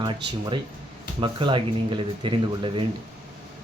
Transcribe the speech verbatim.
ஆட்சி முறை மக்களாகி நீங்கள் இதை தெரிந்து கொள்ள வேண்டும்.